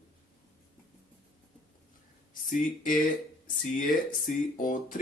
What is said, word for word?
C A C A C O three.